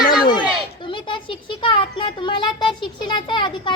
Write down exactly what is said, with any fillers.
तुम्ही तर शिक्षिका आहात ना, तुम्हाला तर शिक्षणाचा अधिकार